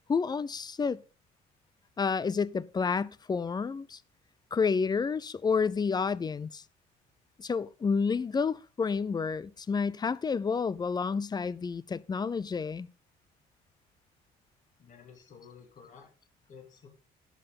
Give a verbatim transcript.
Who owns it? Uh, is it the platforms, creators, or the audience? So, legal frameworks might have to evolve alongside the technology.